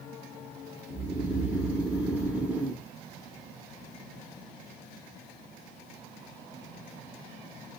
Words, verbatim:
(no speech)